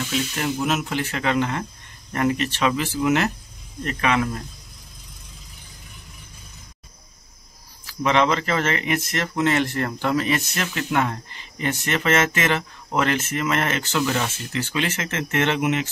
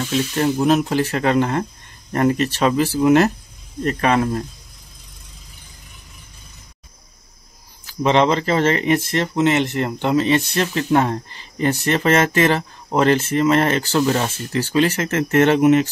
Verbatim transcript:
पे लिखते हैं गुणनफल इसका करना है, यानी कि छब्बीस गुने इक्यानवे बराबर क्या हो जाएगा एच सी एफ गुने एलसीएम। तो हमें एच सी एफ कितना है, एच सी एफ आया तेरह और एलसीएम आया एक सौ बिरासी, तो इसको लिख सकते हैं तेरह गुने